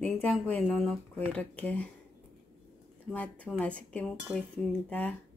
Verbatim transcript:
냉장고에 넣어놓고 이렇게 토마토 맛있게 먹고 있습니다.